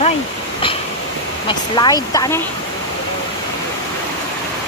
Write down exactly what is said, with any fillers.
Ay, may slide ta ne.